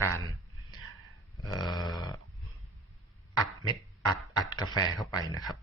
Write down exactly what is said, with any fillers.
การอัดเม็ดอัดอัดกาแฟเข้าไปนะครับ